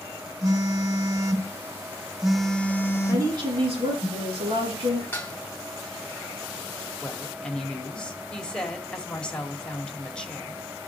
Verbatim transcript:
And each of these working days allows drink. Well, and use, he said, as Marcel found him a chair.